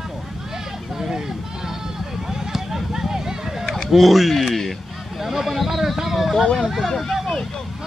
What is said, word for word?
Uy.